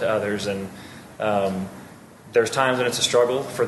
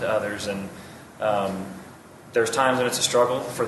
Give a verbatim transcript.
to others, and um, there's times when it's a struggle for